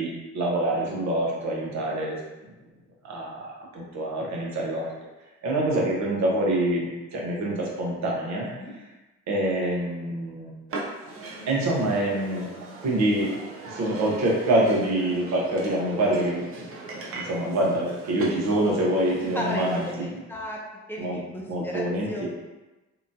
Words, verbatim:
lavorare sull'orto, aiutare s mhmm, a appunto a organizzare l'orto. È una cosa che è venuta fuori cioè mi è venuta spontanea, Mh-mh. ehm, e insomma, ehm, quindi son ho cercato di far capire a mio padre che, mhmm, insomma guarda che io ci sono se vuoi ti do una Fare mano, sì, questa criterioni di molto molto volenti considerazione.